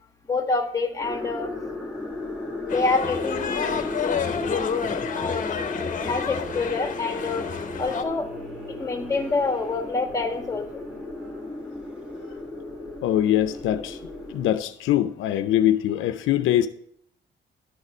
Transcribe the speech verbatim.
both of them, and uh, they are getting nice exposure, and uh, also it maintain the work life balance also. Oh yes, that's that's true. I agree with you. A few days